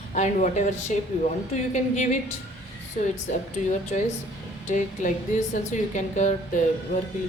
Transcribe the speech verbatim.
and whatever shape you want to, you can give it. So it's up to your choice. Take like this also, you can cut, the work will